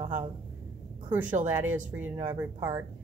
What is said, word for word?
how crucial that is for you to know every part.